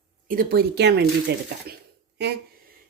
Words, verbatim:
ഇത് പൊരിക്കാൻ വേണ്ടിയിട്ട് എടുക്കാം. ഏ